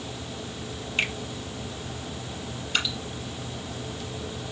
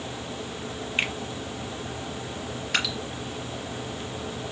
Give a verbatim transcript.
(no speech)